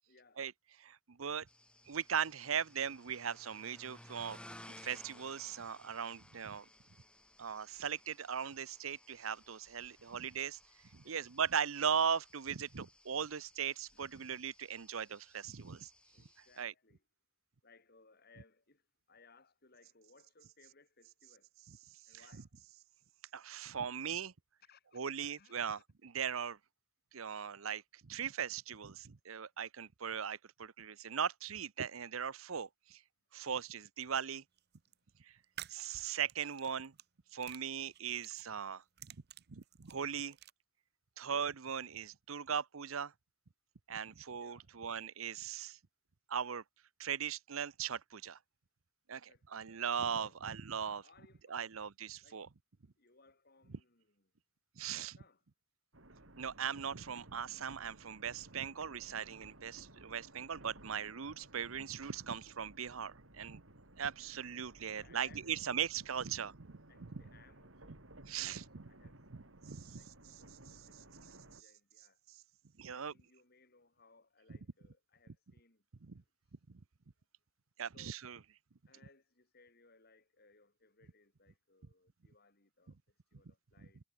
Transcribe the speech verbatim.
right? But we can't have them. We have some major uh, festivals uh, around, you know, uh, selected around the state to have those hel- holidays. Yes, but I love to visit to all the states, particularly to enjoy those festivals. Right. Exactly. Like, uh, I, if I ask you, like, what's your favorite festival and why? Uh, for me, Holi, uh, there are uh, like three festivals. Uh, I can per- I could particularly say not three. Th- uh, there are four. First is Diwali. Second one for me is uh, Holi. Third one is Durga Puja, and Yeah, fourth one is our traditional Chhat Puja. Okay, Chhat I Puja. love, I love, Are you from, I love these like, four. you are from Assam? No, I'm not from Assam. I'm from West Bengal, residing in West West Bengal. But my roots, parents' roots, comes from Bihar, and absolutely, uh, like I, it's a mixed culture. Actually, I am also from Bihar. I have like celebrated Chhat Puja in Bihar. I Yep, think you may know how I like uh, I have seen. So absolutely. as you said, you are like uh, your favorite is like uh, Diwali, the festival of light.